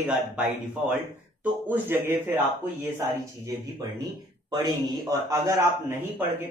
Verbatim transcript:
By default, तो उस जगह फिर आपको ये सारी चीजें भी पढ़नी पड़ेंगी। और अगर आप नहीं पढ़ के